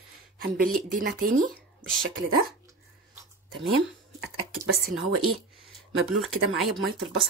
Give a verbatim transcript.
هنبل ايدينا تاني بالشكل ده. تمام، اتاكد بس ان هو ايه مبلول كده معايا بميه البصل